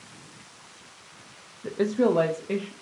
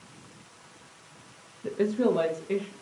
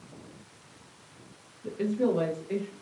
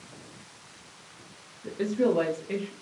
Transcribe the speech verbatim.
The Israelites